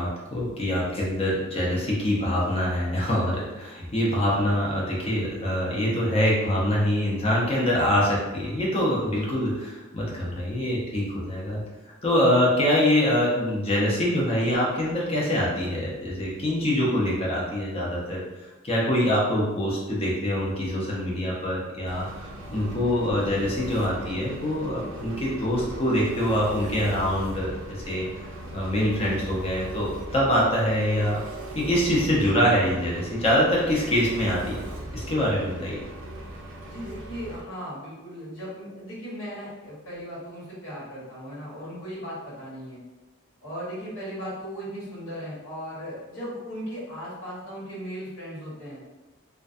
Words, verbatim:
आपको कि आपके अंदर जेलसी की भावना है और ये भावना अ, देखिए अ, ये तो है एक भावना ही इंसान के अंदर आ सकती है। ये तो बिल्कुल मत घबराइए, ये ठीक हो जाएगा। तो अ, क्या ये अ, जेलसी जो है ये आपके अंदर कैसे आती है? जैसे किन चीज़ों को लेकर आती है ज़्यादातर? क्या कोई आप पोस्ट देखते हो उनकी सोशल मीडिया पर या उनको अ, जेलसी जो आती है वो अ, उनके दोस्त को देखते हो आप उनके अराउंड जैसे अ, मेल फ्रेंड्स हो गए तो तब आता है या ये किस चीज़ से जुड़ा है ये जेलसी? ज़्यादातर किस केस में आती है? इसके बारे में बताइए। जी देखिए, हाँ, बिल्कुल जब देखिए मैं अ, पहली बात तो उनसे प्यार करता हूँ, है ना? और उनको ये बात पता नहीं है। और देखिए पहली बात तो वो इतनी सुंदर हैं और जब उनके आस-पास ना उनके मेल फ्रेंड्स होते हैं